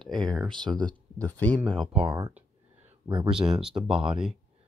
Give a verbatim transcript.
air. So the, the female part represents the body,